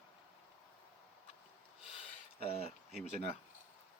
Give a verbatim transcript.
Uh, he was in a